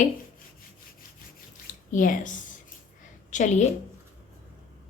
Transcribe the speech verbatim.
yes, चलिए